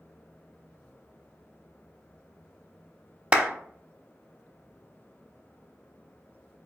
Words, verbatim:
(no speech)